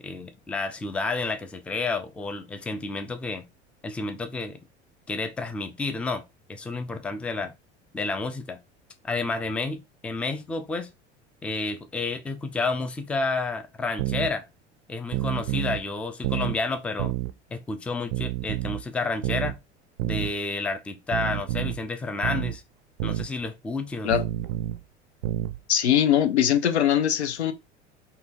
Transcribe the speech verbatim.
eh, la ciudad en la que se crea o, o el sentimiento que, el sentimiento que quiere transmitir, ¿no? Eso es lo importante de la, de la música. Además de México, en México, pues, eh, he escuchado música ranchera, es muy conocida. Yo soy colombiano, pero escucho mucho este, música ranchera del artista, no sé, Vicente Fernández. No sé si lo escuches. La- Sí, no, Vicente Fernández es un